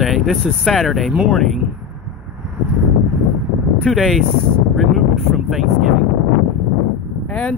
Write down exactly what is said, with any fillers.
This is Saturday morning, two days removed from Thanksgiving, and